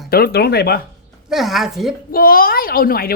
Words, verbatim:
ตกลงตกลงได้ปะได้ห้าสิบโว้ยเอาหน่อย